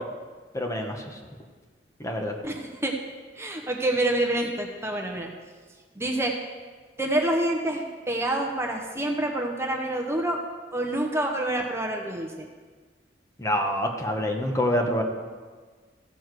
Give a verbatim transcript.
pero venenosos, la verdad. Ok, mira, mira, mira, esto está bueno, mira. Dice, tener los dientes pegados para siempre por un caramelo duro o nunca volver a probar algo dulce. No, que habla y nunca volver a probar.